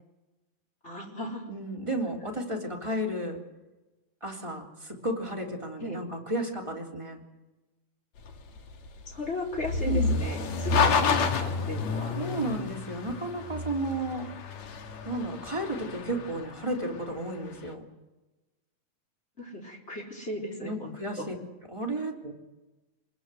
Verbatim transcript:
あうん、でも私たちが帰る朝、すっごく晴れてたので、なんええ。か悔しかったですね。それは悔しいですね。すぐ帰ってしまうっていうのは。そうなんですよ。なかなかその、なんだろう、帰る時は結構ね、晴れてることが多いんですよ。悔しいですね、なんかほんと。悔しい。あれ